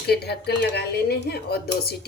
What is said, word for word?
के ढक्कन लगा लेने हैं और दो सीटी